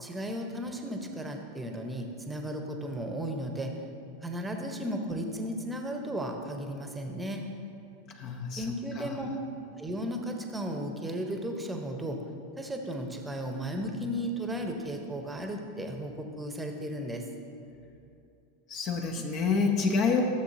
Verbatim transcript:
違いを楽しむ力っていうのにつながることも多いので、必ずしも孤立につながるとは限りませんね。ああ、そっ研究でか。も多様な価値観を受け入れる読者ほど他者との違いを前向きに捉える傾向があるって報告されているんです。そうですね。違いを